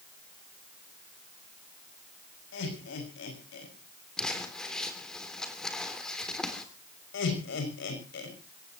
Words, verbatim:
(no speech)